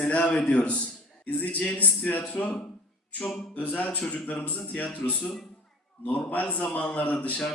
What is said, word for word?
Selam ediyoruz. İzleyeceğiniz tiyatro çok özel çocuklarımızın tiyatrosu. Normal zamanlarda dışarı